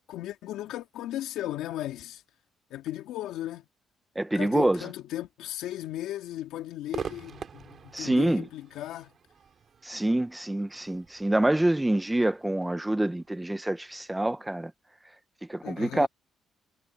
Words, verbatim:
Comigo nunca aconteceu, né? Mas é perigoso, né? É O cara tem perigoso? tanto tempo, seis meses, ele pode ler, entender, Sim, replicar. sim, sim, sim, sim. Ainda mais hoje em dia, com a ajuda de inteligência artificial, cara, fica complicado. Aham.